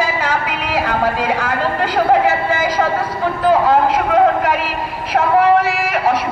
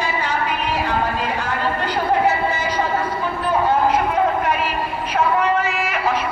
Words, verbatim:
না পেলে আমাদের আনন্দ শোভাযাত্রায় স্বতঃস্ফূর্ত অংশগ্রহণকারী সকলে